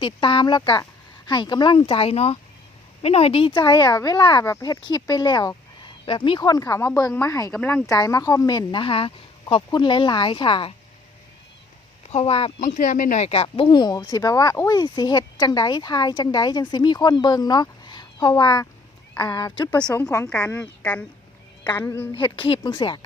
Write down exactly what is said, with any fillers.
ติดตามแล้วก็ให้กำลังใจเนาะไม่หน่อยดีใจอ่ะเวลาแบบเฮ็ดคลิปไปแล้วแบบมีคนเขามาเบิ่งมาให้กำลังใจมาคอมเมนต์นะคะขอบคุณหลายๆค่ะเพราะว่าบางเทื่อไม่หน่อยกับบุหูสิแบบว่าอุ้ยสิเฮ็ดจังใดทายจังใดจังสิมีคนเบิ่งเนาะเพราะว่าอ่าจุดประสงค์ของการการการเฮ็ดคลิปจังซี่